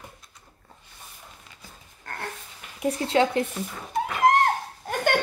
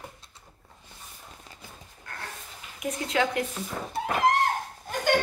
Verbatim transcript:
Qu'est-ce que tu apprécies ?